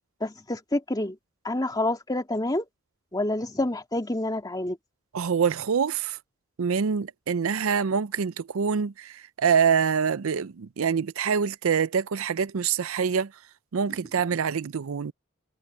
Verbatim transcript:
بس تفتكري أنا خلاص كده تمام والّا لسه محتاج إن أنا أتعالج؟ هو الخوف من إنها ممكن تكون آآ ب يعني بتحاول ت تاكل حاجات مش صحية، ممكن تعمل عليك دهون.